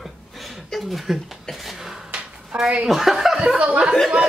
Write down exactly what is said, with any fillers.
Alright, this is the last one.